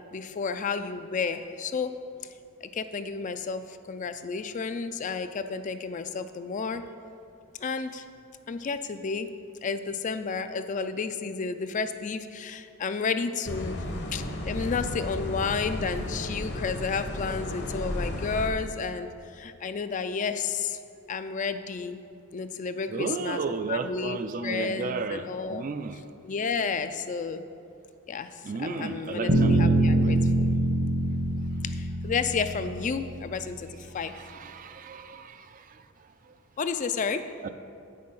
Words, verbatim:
before how you were. So I kept on giving myself congratulations. I kept on thanking myself the more. And I'm here today. It's December, it's the holiday season, it's the first eve. I'm ready to, let me not say unwind and chill because I have plans with some of my girls. And I know that, yes, I'm ready, you know, to celebrate Christmas with Oh, that's family, fun. Some of your friends, and girls. all. Mm. Yeah, so yes, I'm, Mm. I I'm like honestly happy and some. grateful. So let's hear from you about twenty twenty-five. What do you say, sorry?